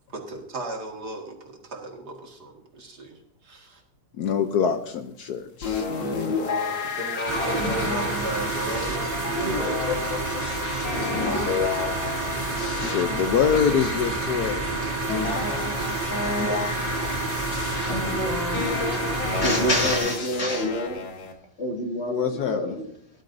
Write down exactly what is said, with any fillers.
Put the title up, put the title up or something. Let's see. No Glocks in the church. So the word is reported. What's happening?